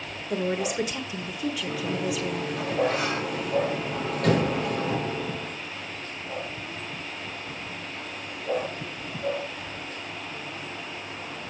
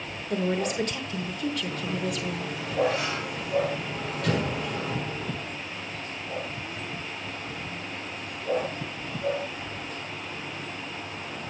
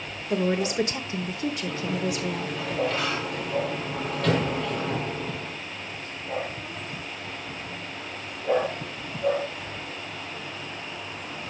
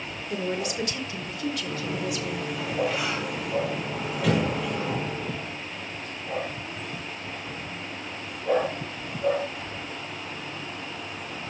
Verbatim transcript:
The Lord was protecting the future king of Israel.